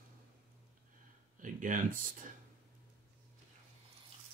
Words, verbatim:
against